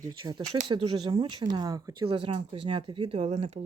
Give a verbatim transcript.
Дівчата, щось я дуже замучена. Хотіла зранку зняти відео, але не вийшло.